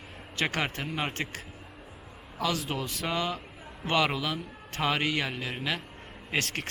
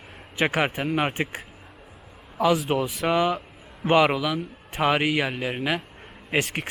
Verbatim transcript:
Jakarta'nın artık az da olsa var olan tarihi yerlerine, eski